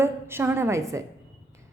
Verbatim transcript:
शहाणं व्हायचं आहे.